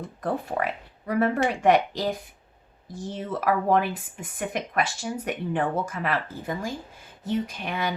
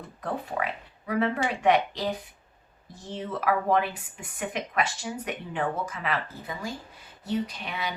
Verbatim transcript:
go for it. Remember that if you are wanting specific questions that you know will come out evenly, you can